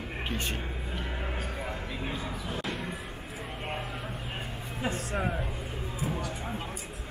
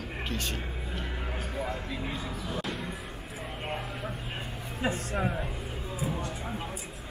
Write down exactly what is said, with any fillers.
Kishi. Yes, uh